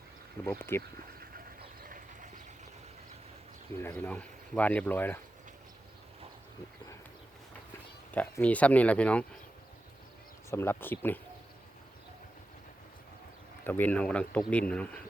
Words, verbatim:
ระบบเก็บนี่แหละพี่น้องวานเรียบร้อยแล้วจะมีซ้ำนี่แหละพี่น้องสำหรับคลิปนี้ตะเวนเรากำลังตกดินนะ